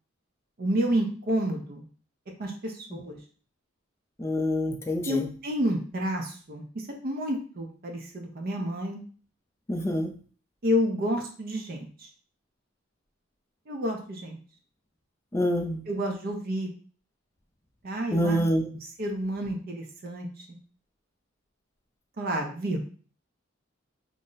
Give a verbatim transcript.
O meu incômodo é com as pessoas. Hum, Eu entendi. tenho um traço, isso é muito parecido com a minha mãe. Uhum. Eu gosto de gente. Eu gosto de gente. Hum. Eu gosto de ouvir, tá, eu acho Hum. o ser humano interessante. Claro, viu